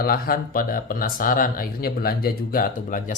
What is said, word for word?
lahan pada penasaran, akhirnya belanja juga atau belanja